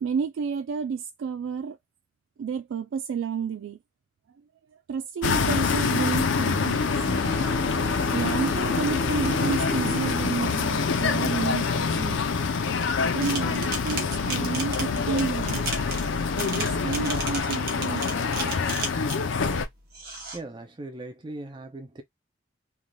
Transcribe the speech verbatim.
Many creators discover their purpose along the way. Trusting the process builds confidence. Longevity becomes easier when motivation remains consistent. When habit is strong, it will last. Staying consistent creates resilience. Yeah, actually, lately I have been thinking